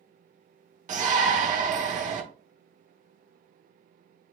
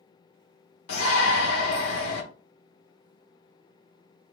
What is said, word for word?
(no speech)